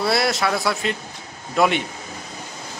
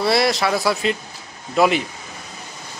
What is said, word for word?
সাড়ে ছয় ফিট ডলি।